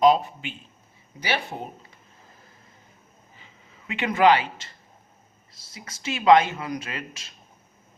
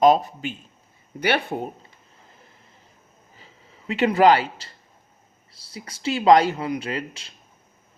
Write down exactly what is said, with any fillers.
of B. Therefore, we can write sixty by one hundred